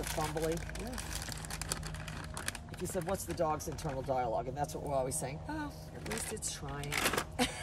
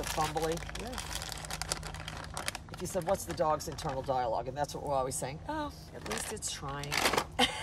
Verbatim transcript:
fumbly. Yeah. If you said, what's the dog's internal dialogue? And that's what we're always saying. Oh, at least it's trying.